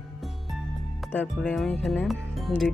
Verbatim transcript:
তারপরে আমি এখানে দুই